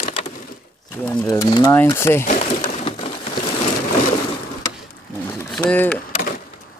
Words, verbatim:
three hundred ninety, ninety-two,